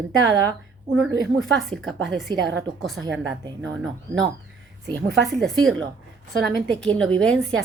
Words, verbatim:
uno es muy fácil capaz de decir agarra tus cosas y andate. No, no, no. Sí, es muy fácil decirlo. Solamente quien lo vivencia